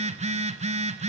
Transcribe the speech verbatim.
(no speech)